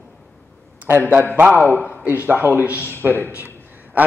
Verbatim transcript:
And that bow is the Holy Spirit.